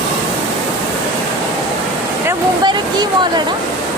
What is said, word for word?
മുംബൈയിലെ കീ മോളാണ്